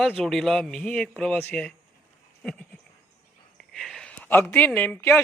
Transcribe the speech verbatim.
जोडीला मीही एक प्रवासी आहे. अगदी नेमक्या